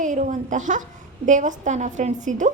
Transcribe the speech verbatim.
ಇರುವಂತಹ ದೇವಸ್ಥಾನ ಫ್ರೆಂಡ್ಸ್ ಇದು.